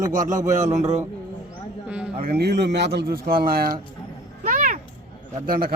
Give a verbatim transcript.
గొడ్లకు పోయే వాళ్ళు ఉండరు, అక్కడ నీళ్లు మేతలు చూసుకోవాలన్నాయా పెద్ద